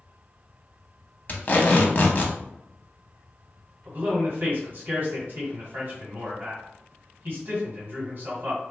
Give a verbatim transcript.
A blow in the face could scarcely have taken the Frenchman more aback. He stiffened and drew himself up.